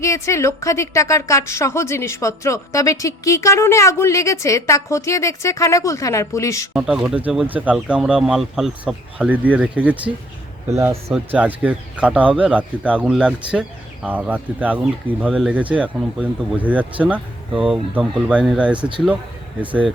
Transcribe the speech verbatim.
গিয়েছে লক্ষাধিক টাকার কাঠ সহ জিনিসপত্র। তবে ঠিক কি কারণে আগুন লেগেছে তা খতিয়ে দেখছে খানাকুল থানার পুলিশ। ওটা ঘটেছে বলছে কালকে আমরা মাল ফাল সব ফালি দিয়ে রেখে গেছি, প্লাস হচ্ছে আজকে কাটা হবে, রাত্রিতে আগুন লাগছে। আর রাত্রিতে আগুন কিভাবে লেগেছে এখনো পর্যন্ত বোঝা যাচ্ছে না। তো দমকল বাহিনীরা এসেছিল, এসে